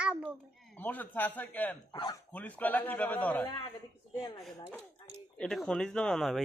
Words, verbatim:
মোর্শেদ চাচা কেন খনিজ কয়লা কিভাবে ধরা এটা খনিজ না মনে হয় ভাই